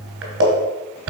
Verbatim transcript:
(no speech)